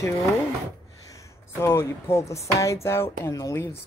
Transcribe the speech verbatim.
too. So you pull the sides out and the leaves